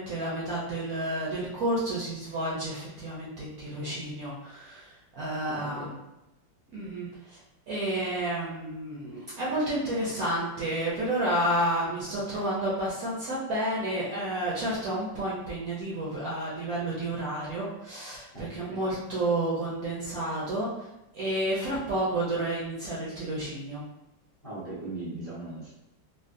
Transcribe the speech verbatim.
La metà del, del corso si svolge effettivamente in tirocinio. Uh, mm, e, um, è molto interessante, per ora mi sto trovando abbastanza bene, uh, certo è un po' impegnativo a livello di orario, perché è molto condensato e fra poco dovrei iniziare il tirocinio. Ah, ok, quindi diciamo